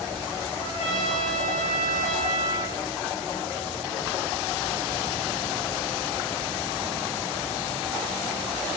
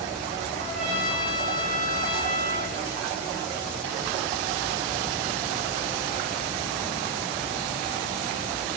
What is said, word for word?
(no speech)